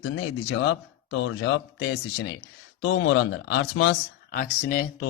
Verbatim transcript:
Neydi cevap? Doğru cevap D seçeneği. Doğum oranları artmaz. Aksine doğum